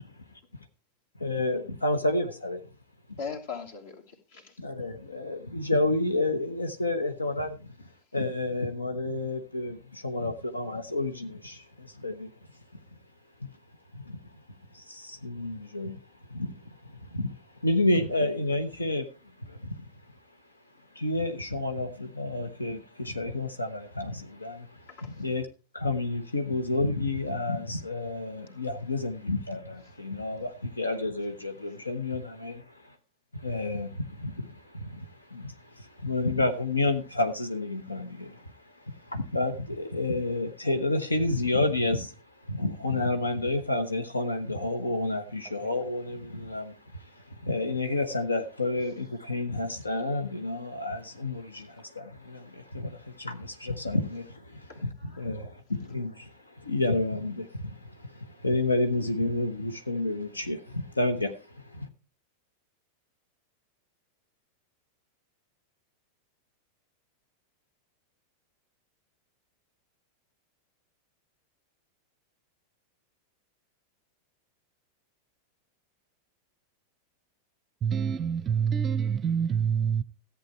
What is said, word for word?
فرانسوی بسره. فرانسوی اوکی. آره ژائویی اسم احتمالاً مال شمال آفریقا هست اوریجینش اسم خیلی ژائویی. میدونی اینایی که توی شمال آفریقا که کشوری که مستعمره فرانسه بودن یه کامیونیتی بزرگی از یهودی زندگی می‌کردن که اینا وقتی که الجزایر جاده میشن میان همه میان فرانسه زندگی میکنن دیگه. بعد تعداد خیلی زیادی از هنرمندای فرانسوی، خواننده ها و هنرپیشه ها و نمیدونم اینا که اصلا در کار ایکوکین هستن اینا از اون اوریجین هستن. اینا احتمالا خیلی چون اسمش سایمون این ایده رو من میده. بریم برای موزیکی رو گوش کنیم ببینیم چیه. دمت گرم.